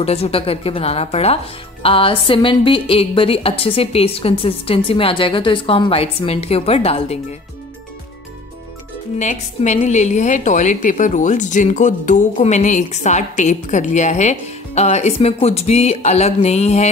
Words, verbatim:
छोटा छोटा करके बनाना पड़ा। सीमेंट भी एक बारी अच्छे से पेस्ट कंसिस्टेंसी में आ जाएगा तो इसको हम व्हाइट सीमेंट के ऊपर डाल देंगे। नेक्स्ट मैंने ले लिया है टॉयलेट पेपर रोल्स, जिनको दो को मैंने एक साथ टेप कर लिया है। इसमें कुछ भी अलग नहीं है,